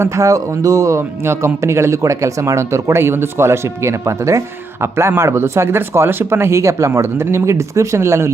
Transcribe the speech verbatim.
ಅಂತಹ ಒಂದು ಕಂಪನಿಗಳಲ್ಲಿ ಕೂಡ ಕೆಲಸ ಮಾಡುವಂಥವ್ರು ಕೂಡ ಈ ಒಂದು ಸ್ಕಾಲರ್ಶಿಪ್ಗೆ ಏನಪ್ಪ ಅಂತಂದರೆ ಅಪ್ಲೈ ಮಾಡ್ಬೋದು. ಸೊ ಹಾಗಿದ್ರೆ ಸ್ಕಾಲರ್ಶಿಪ್ಪನ್ನು ಹೇಗೆ ಅಪ್ಲೈ ಮಾಡೋದು ಅಂದರೆ ನಿಮಗೆ ಡಿಸ್ಕ್ರಿಪ್ಷನಲ್ಲಿ ನಾನು